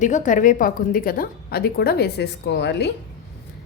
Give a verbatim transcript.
కొద్దిగా కరివేపాకు ఉంది కదా, అది కూడా వేసేసుకోవాలి.